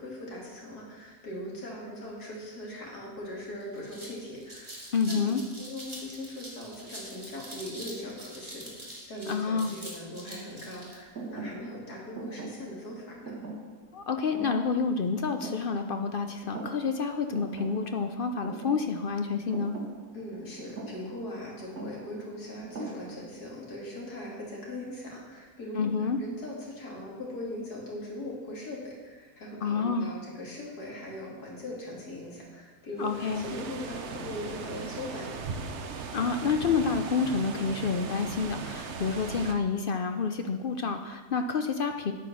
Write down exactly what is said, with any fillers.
恢复大气层了，比如像造池磁场啊，或者是补充气体。那能嗯哼。用氢制造磁场屏障理论上可行，但目前技啊。术难度还很高，啊，还没有大规模实现的方法呢。OK，那如果用人造磁场来保护大气层，科学家会怎么评估这种方法的风险和安全性呢？嗯，是评估啊，就会关注一下技术安全性对生态和健康影响，比如人嗯哼。造磁场会不会影响动植物或设备，还会考虑到啊这个社会还有环境长期影响，比如小，OK。力量会带来阻碍。啊，那这么大的工程呢，肯定是有人担心的，比如说健康影响呀、或者系统故障。那科学家评